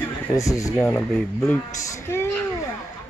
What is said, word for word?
This is gonna be Bloops.